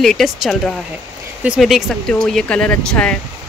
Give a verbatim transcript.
Latest चल रहा है। तो इसमें देख सकते हो ये कलर अच्छा है,